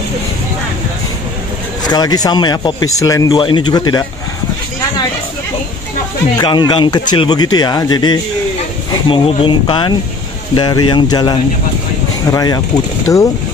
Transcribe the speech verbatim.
Sekali lagi sama ya, Poppies Land dua ini juga tidak gang-gang kecil begitu ya. Jadi menghubungkan dari yang jalan Raya Kute